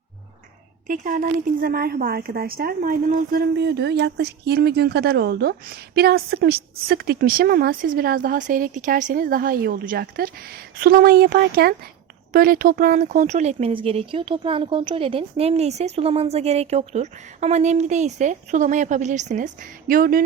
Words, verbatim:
Tekrardan hepinize merhaba arkadaşlar. Maydanozların büyüdüğü yaklaşık yirmi gün kadar oldu. Biraz sıkmış, sık dikmişim ama siz biraz daha seyrek dikerseniz daha iyi olacaktır. Sulamayı yaparken böyle toprağını kontrol etmeniz gerekiyor. Toprağını kontrol edin. Nemli ise sulamanıza gerek yoktur. Ama nemli değilse sulama yapabilirsiniz. Gördüğünüz